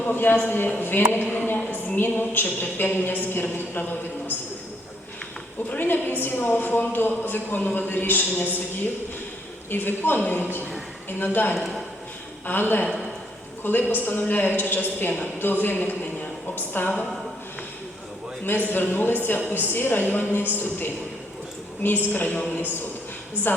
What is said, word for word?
пов'язує виникнення, зміну чи припинення спірних правовідносин. Управління Пенсійного фонду виконували рішення судів і виконують і надалі. Але коли постановляюча частина до виникнення обставин, ми звернулися у всі районні суди, міськрайонний суд.